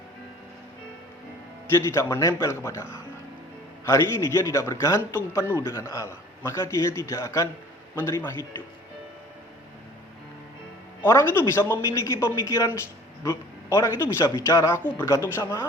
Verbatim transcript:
Dia tidak menempel kepada Allah. Hari ini dia tidak bergantung penuh dengan Allah, maka dia tidak akan menerima hidup. Orang itu bisa memiliki pemikiran, orang itu bisa bicara, aku bergantung sama Allah.